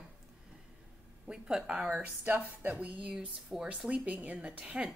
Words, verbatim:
We put our stuff that we use for sleeping in the tent